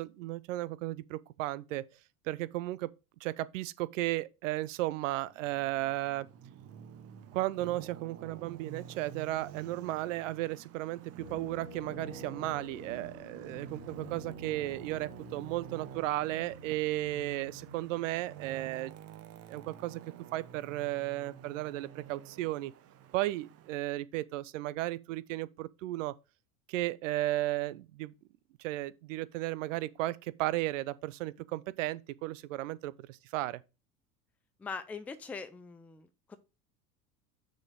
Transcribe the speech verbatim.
non c'è una qualcosa di preoccupante, perché comunque cioè capisco che, ehm, insomma, ehm, quando no, si ha comunque una bambina, eccetera, è normale avere sicuramente più paura che magari si ammali. Ehm, è comunque qualcosa che io reputo molto naturale e secondo me, ehm, è un qualcosa che tu fai per eh, per dare delle precauzioni. Poi, ehm, ripeto, se magari tu ritieni opportuno che, ehm, di cioè di riottenere magari qualche parere da persone più competenti, quello sicuramente lo potresti fare. Ma e invece, mhmm, co